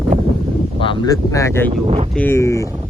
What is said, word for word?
ความลึกน่าจะอยู่ที่